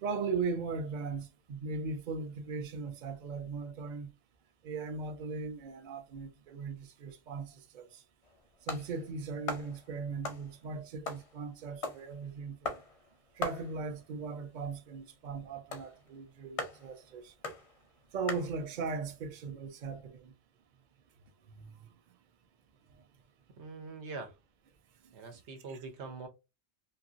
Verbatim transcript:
Probably way more advanced, maybe full integration of satellite monitoring, A I modeling, and automated emergency response systems. Some cities are even experimenting with smart cities concepts where everything from traffic lights to water pumps can respond automatically during disasters. It's almost like science fiction, but it's happening. Mm, yeah, and as people become more